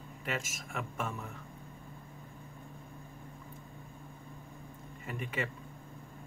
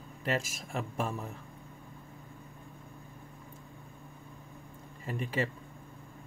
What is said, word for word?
That's a bummer. Handicap